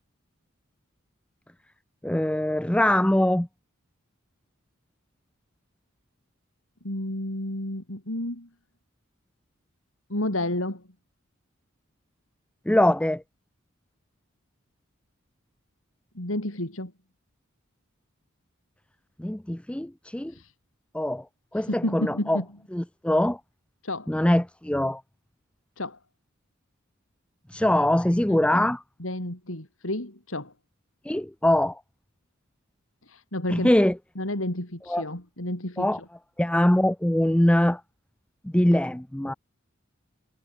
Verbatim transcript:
Eh, ramo. Mm, mm, mm. Modello. Lode. Dentifricio. Dentifrici. O. Questo è con O, giusto? Ciò. Non è zio. Ciò. Ciò, sei sicura? Dentifricio. Sì, O. No, perché E non è dentifricio, è qua dentifricio. abbiamo un dilemma.